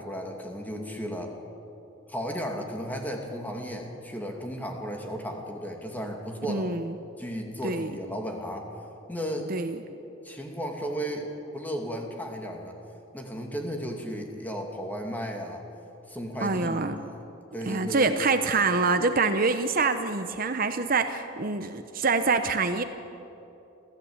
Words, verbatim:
出来的可能就去了好一点的，可能还在同行业去了中厂或者小厂，对不对？这算是不错的，嗯、去做自己的老本行。那对情况稍微不乐观、差一点的，那可能真的就去要跑外卖啊，送快递。哎呀，对哎呀，这也太惨了，就感觉一下子以前还是在嗯在在产业。